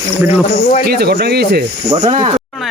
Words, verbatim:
কি ঘটনা কি ঘটনা